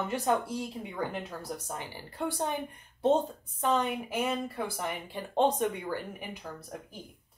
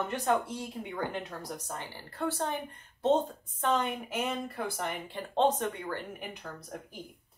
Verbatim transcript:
Just how E can be written in terms of sine and cosine, both sine and cosine can also be written in terms of E.